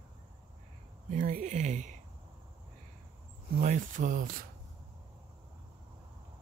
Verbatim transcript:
Mary A., wife of